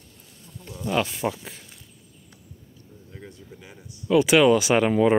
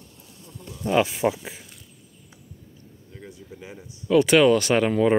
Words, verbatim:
Oh, hello. Oh, fuck. There goes your bananas. Well, tell us, Adam, what